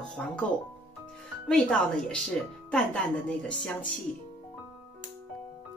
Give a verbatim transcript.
黄豆，味道呢也是淡淡的那个香气。